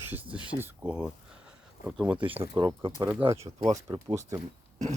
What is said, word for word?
шістдесят шість, у кого автоматична коробка передач. От у вас, припустимо,